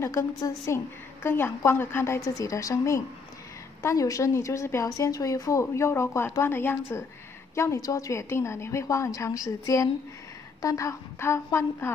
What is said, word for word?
得更自信、更阳光的看待自己的生命。但有时你就是表现出一副优柔寡断的样子，要你做决定了，你会花很长时间，但他他换啊